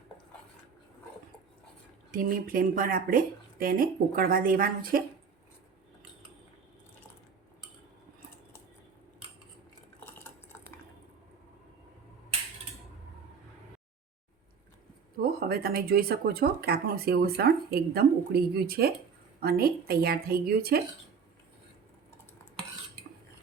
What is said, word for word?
ધીમી ફ્લેમ પર આપણે તેને ઉકળવા દેવાનું છે. તો હવે તમે જોઈ શકો છો કે આપણું સેવ ઉસળ એકદમ ઉકળી ગયું છે અને તૈયાર થઈ ગયું છે.